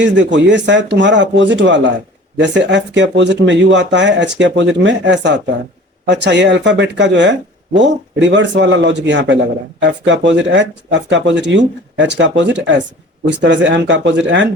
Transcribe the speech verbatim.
देखो ये शायद तुम्हारा अपोजिट वाला है, जैसे एफ के अपोजिट में यू आता है, एच के अपोजिट में एस आता है। अच्छा ये अल्फाबेट का जो है वो रिवर्स वाला लॉजिक यहाँ पे लग रहा है, एफ का अपोजिट एच, एफ का अपोजिट यू, एच का अपोजिट एस, उस तरह से एम का अपोजिट एन,